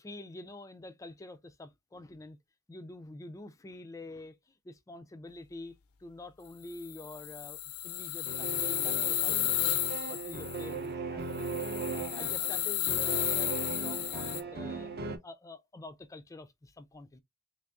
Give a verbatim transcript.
feel, you know, in the culture of the subcontinent, you do you do feel a responsibility to not only your uh, immediate family like your wife, but to your parents as well. uh, I guess that is uh, that is a strong point uh, uh, uh, about the culture of the subcontinent.